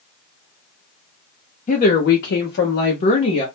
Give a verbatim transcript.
Hither we came from Liburnia.